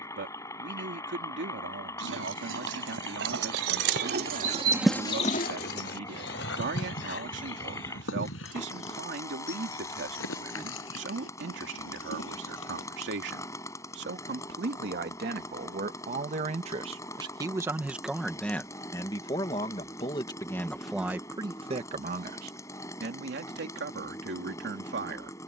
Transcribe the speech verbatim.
but we knew he couldn't do it all himself unless he got the all of us completely together to look better than he did. Darya, Alex, and Dorothy felt disinclined to leave the peasant women. So interesting to her was their conversation. So completely identical were all their interests. He was on his guard then, and before long the bullets began to fly pretty thick among us, and we had to take cover to return fire.